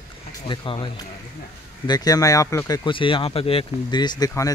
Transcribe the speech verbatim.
दिखाओ भाई। देखिए मैं आप लोग के कुछ यहाँ पर एक दृश्य दिखाने